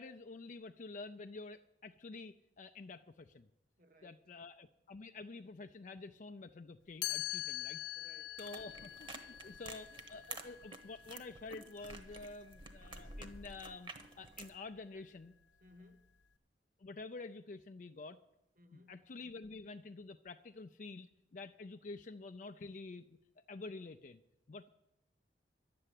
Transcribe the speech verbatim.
is only what you learn when you're actually uh, in that profession. Right. That uh, I mean, every profession has its own methods of che- uh, cheating, right? Right. So, so uh, what, what I felt was um, uh, in um, uh, in our generation, mm-hmm. whatever education we got, mm-hmm. actually when we went into the practical field, that education was not really ever related. But